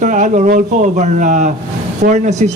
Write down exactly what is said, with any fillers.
Sir, I'll roll po over uh, four na